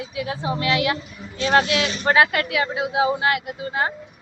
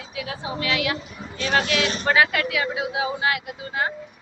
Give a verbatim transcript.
ජයක සෝමයයියා ඒ වගේ ගොඩක් කට්ටිය අපිට උදව් වුණා එකතු වුණා